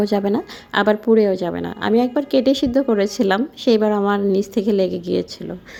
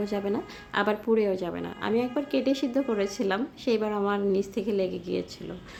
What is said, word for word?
যাবে না আবার পুড়েও যাবে না। আমি একবার কেটে সিদ্ধ করেছিলাম, সেইবার আমার নিচ থেকে লেগে গিয়েছিল।